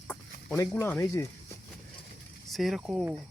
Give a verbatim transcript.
অনেকগুলো আম, এই যে সেই রকম